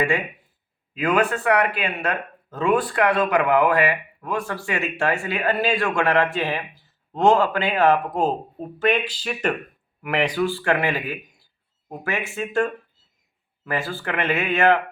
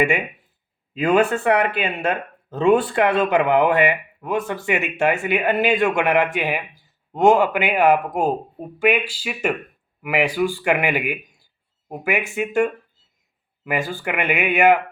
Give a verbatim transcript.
USSR के अंदर रूस का जो प्रभाव है वो सबसे अधिक था, इसलिए अन्य जो गणराज्य हैं वो अपने आप को उपेक्षित महसूस करने लगे उपेक्षित महसूस करने लगे या